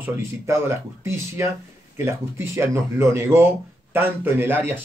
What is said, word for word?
solicitado a la justicia, que la justicia nos lo negó, tanto en el área